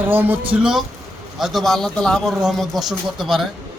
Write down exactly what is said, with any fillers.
রহমত ছিল, হয়তো আল্লাহ তাআলা আবার রহমত বর্ষণ করতে পারে।